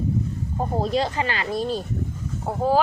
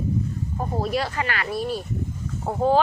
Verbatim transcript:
โอ้โหเยอะขนาดนี้นี่โอ้โห